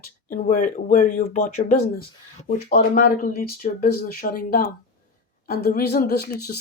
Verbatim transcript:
in where, where you've bought your business, which automatically leads to your business shutting down. And the reason this leads to